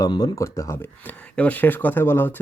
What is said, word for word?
অবলম্বন করতে হবে। এবার শেষ কথায় বলা হচ্ছে